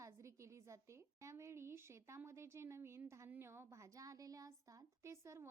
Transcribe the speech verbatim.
साजरी केली जाते। त्यावेळी शेतामध्ये जे नवीन धान्य भाज्या आलेल्या असतात ते सर्व